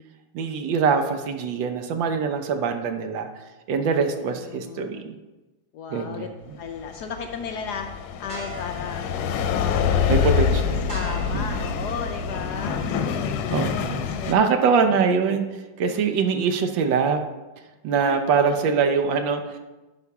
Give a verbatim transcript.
ni Rapha si Gian na sumali na lang sa banda nila and the rest was history, Wow, ganyan. gano'n pala. So nakita nila na, ay parang, May um, puwede potential. sama, oo, 'di ba? Oo. Nakakatawa nga yun, kasi ini-issue sila na parang sila yung ano